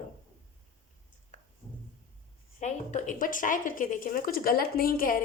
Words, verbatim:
Right. तो एक बार try करके देखिए, मैं कुछ गलत नहीं कह रही।